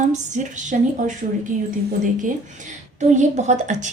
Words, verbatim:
हम सिर्फ शनि और सूर्य की युति को देखें तो ये बहुत अच्छी